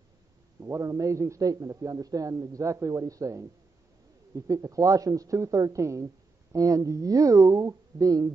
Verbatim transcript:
What an amazing statement if you understand exactly what he's saying. Colossians two thirteen, and you being